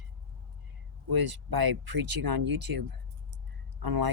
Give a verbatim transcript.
was by preaching on YouTube, on live.